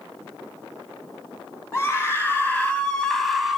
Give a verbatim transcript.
(no speech)